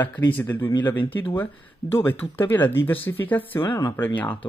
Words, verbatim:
la crisi del duemilaventidue, dove tuttavia la diversificazione non ha premiato.